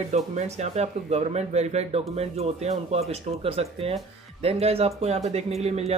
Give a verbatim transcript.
Documents यहाँ पे आपको गवर्नमेंट वेरीफाइड डॉक्यूमेंट जो होते हैं उनको आप स्टोर कर सकते हैं। देन गाइज आपको यहाँ पे देखने के लिए मिल जाता